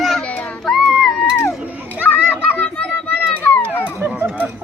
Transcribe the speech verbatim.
nila yan.